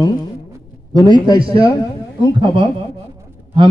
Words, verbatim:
Tunai kaisa ung khaba